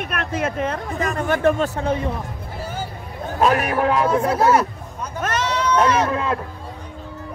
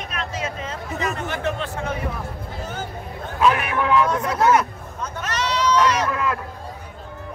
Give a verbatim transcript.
Ali Murad, Ali Murad.